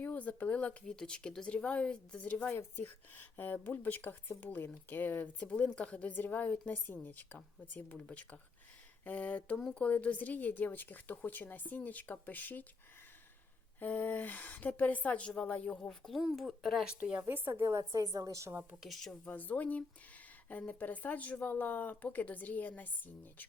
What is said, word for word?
Запилила квіточки, дозрівають, дозріває в цих бульбочках цибулинки, в цибулинках дозрівають насіннячка, в цих бульбочках. Тому, коли дозріє, дівчатки, хто хоче насіннячка, пишіть. Я пересаджувала його в клумбу, решту я висадила, цей залишила поки що в вазоні, не пересаджувала, поки дозріє насіннячко.